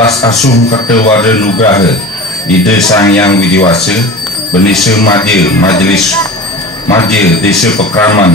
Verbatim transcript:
Asum Ketua Nugraha di Desa Yang Widiwasa, Benisa Madya, Majlis Madya Desa Pekraman